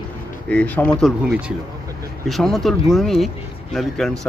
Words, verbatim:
এই সমতল ভূমি ছিল। এই সমতল ভূমি নবী করিম